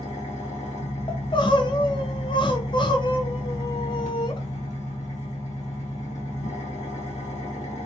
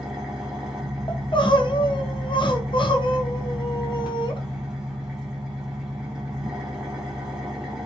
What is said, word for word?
(no speech)